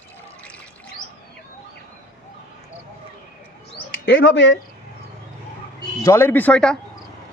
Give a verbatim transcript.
এইভাবে জলের বিষয়টা